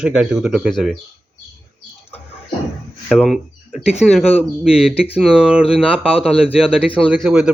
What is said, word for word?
সেই গাড়িতে কতটা পেয়ে যাবে। এবং টিকসিং টিকসিং যদি না পাও তাহলে যে আদা টিকসিং দেখছে